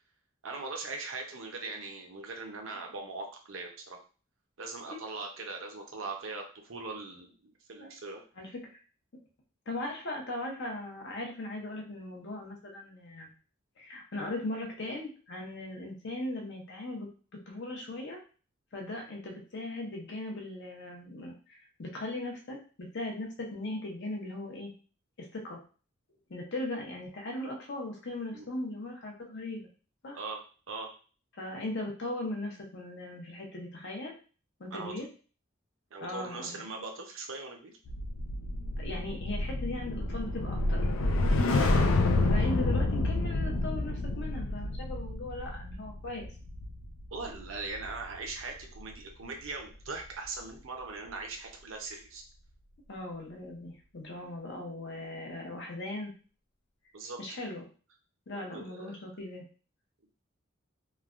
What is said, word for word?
انا ما اقدرش اعيش حياتي من غير يعني من غير ان انا ابقى معاق عقليا بصراحه. لازم اطلع كده، لازم اطلع فيها الطفوله ال- في ال... في على فكرة، طب عارفة طب عارفة عارف أنا عايزة أقولك إن الموضوع مثلا، أنا قريت مرة كتاب عن الإنسان لما يتعامل بال- بالطفولة شوية، فده أنت بتساعد الجانب ال بتخلي نفسك بتساعد نفسك من ناحية الجانب اللي هو إيه، الثقة. أنت بترجع، يعني أنت عارف الأطفال واثقين من نفسهم بيعملوا حركات غريبة، صح؟ اه اه. فأنت بتطور من نفسك من في الحتة دي، تخيل وأنت انا بط... كبير. يعني بطور من نفسي اه، لما ابقى طفل شويه وانا كبير. يعني هي الحتة دي عند الأطفال بتبقى أكتر، فانت دلوقتي مكمل تطور نفسك منها، فانا شايفه الموضوع لا اللي هو كويس. والله لا- يعني انا هعيش حياتي كوميديا كوميديا وضحك احسن مية مره من ان انا اعيش حياتي كلها سيريس. اه والله يا ابني، ودراما بقى و... واحزان، مش بالظبط. حلو. لا لا، الموضوع مش لطيف يعني.